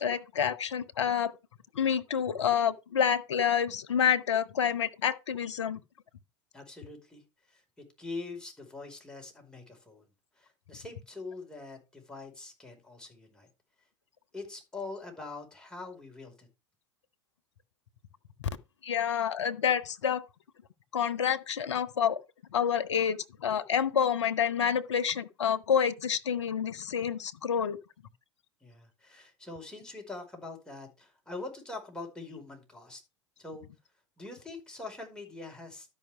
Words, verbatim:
like caption uh, me too, uh, black lives matter, climate activism. Absolutely. It gives the voiceless a megaphone. The same tool that divides can also unite. It's all about how we wield it. Yeah, uh, that's the contraction of our, our age, uh, empowerment and manipulation uh, coexisting in the same scroll. Yeah. So since we talk about that, I want to talk about the human cost. So do you think social media has